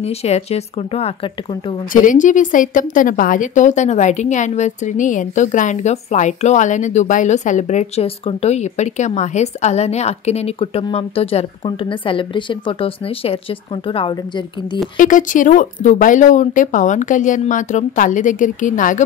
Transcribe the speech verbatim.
Share చేసుకుంటూ ఆకట్టుకుంటూ ఉంటారు. చిరంజీవి సైతం తన భార్యతో తన వెడ్డింగ్ యానివర్సరీని ఎంతో గ్రాండ్ గా ఫ్లైట్ లో అలానే దుబాయ్ లో సెలబ్రేట్ చేసుకుంటూ ఇప్పటికే మహేష్ అలానే అక్కినేని కుటుంబంతో జరుపుకుంటున్న సెలబ్రేషన్ ఫొటోస్ ని షేర్ చేసుకుంటూ రావడం జరిగింది. ఇక చిరు దుబాయ్ లో ఉంటే పవన్ కళ్యాణ్ మాత్రం తల్లి దగ్గరికి నాగ